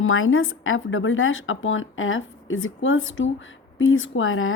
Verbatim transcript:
minus F double dash upon F is equals to P square